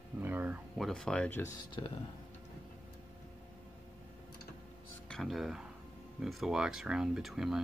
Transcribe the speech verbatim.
Or what if I just, uh, just kind of move the wax around between my